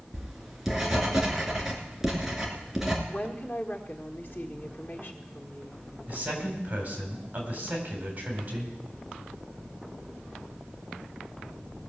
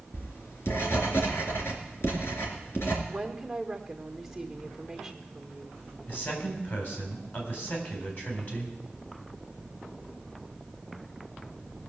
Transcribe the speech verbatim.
When can I reckon on receiving information from you? The second person of the secular Trinity.